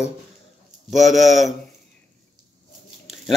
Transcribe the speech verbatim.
But uh, and